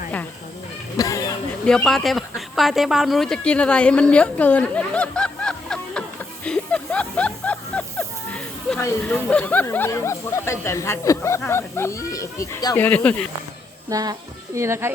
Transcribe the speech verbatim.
จ้ะเดี๋ยวป้าแต่ป้าแต่บ้านไม่รู้จะกินอะไรมันเยอะเกินใช่ลุงจะพูดเนี่ยเพราะเป็นแต่ทัดกับข้าวแบบนี้อีกเจ้านะนี่นะคะ